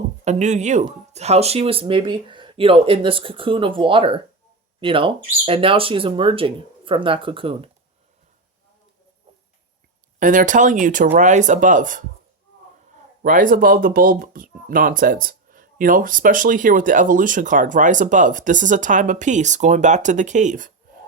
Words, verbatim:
a new you, how she was maybe, you know, in this cocoon of water, you know, and now she's emerging from that cocoon. And they're telling you to rise above. Rise above the bull nonsense. You know, especially here with the evolution card. Rise above. This is a time of peace, going back to the cave.